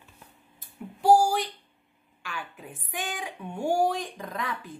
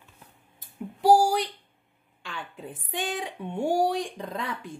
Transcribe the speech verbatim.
Voy a crecer muy rápido.